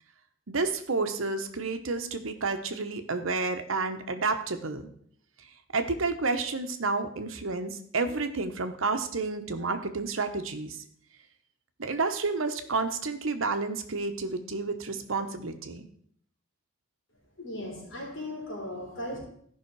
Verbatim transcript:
This forces creators to be culturally aware and adaptable. Ethical questions now influence everything from casting to marketing strategies. The industry must constantly balance creativity with responsibility. Yes, I think uh, culture